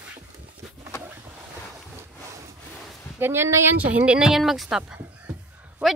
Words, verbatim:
Ganyan na yan siya. Hindi na yan mag-stop.